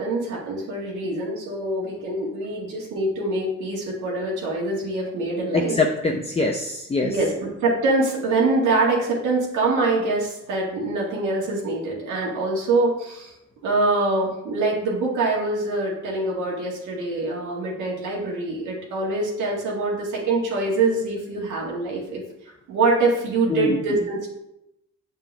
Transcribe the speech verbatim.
happens happens for a reason, so we can we just need to make peace with whatever choices we have made in life. Acceptance, yes, Yes, yes. acceptance. When that acceptance come, I guess that nothing else is needed. And also, uh, like the book I was uh, telling about yesterday, uh, Midnight Library, it always tells about the second choices if you have in life. If what if you did this Mm.